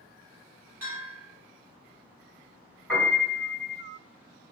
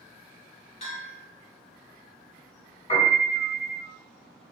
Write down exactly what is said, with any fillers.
(no speech)